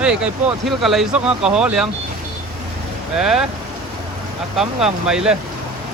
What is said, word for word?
เฮ้ยไก่โป้ทิลกันเลยสักหน่อยก็หอเลี้ยงแหมตั้มงังใหม่เลย